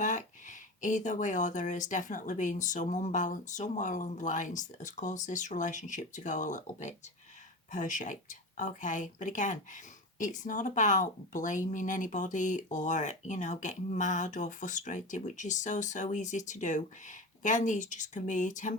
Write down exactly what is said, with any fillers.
back. Either way or there has definitely been some unbalance somewhere along the lines that has caused this relationship to go a little bit pear-shaped. Okay, but again, it's not about blaming anybody or, you know, getting mad or frustrated, which is so, so easy to do. Again, these just can be temporary